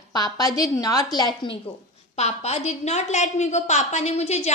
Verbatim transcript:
पापा did not let me go. पापा did not let me go. पापा ने मुझे